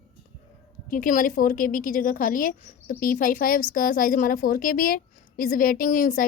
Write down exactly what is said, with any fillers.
क्योंकि हमारी फोर के बी की जगह खाली है। तो पी फाइव फाइव इसका साइज़ हमारा फोर के बी है। Is waiting inside